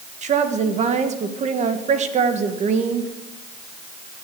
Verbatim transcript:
Shrubs and vines were putting on fresh garbs of green.